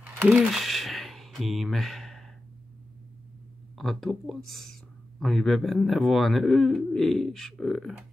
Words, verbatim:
És íme a doboz, amiben benne van ő és ő.